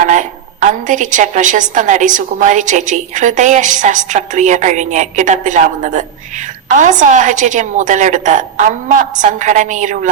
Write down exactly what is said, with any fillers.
അന്തരിച്ച പ്രശസ്ത നടി സുകുമാരി ചേച്ചി ഹൃദയ ശസ്ത്രക്രിയ കഴിഞ്ഞ് കിടപ്പിലാവുന്നത്. ആ സാഹചര്യം മുതലെടുത്ത് അമ്മ സംഘടനയിലുള്ള